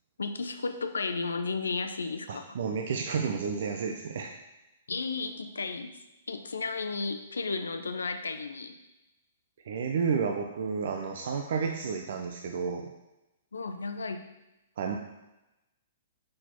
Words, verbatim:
メキシコとかよりも全然安いですか？あ、もうメキシコよりも全然安いですね。えー、行きたいです。え、ちなみに、ペルーのどのあたりに？ペルーは僕、あの、さんかげついたんですけど、うん、長い。はい、